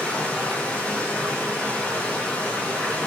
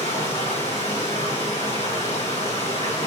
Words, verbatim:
(no speech)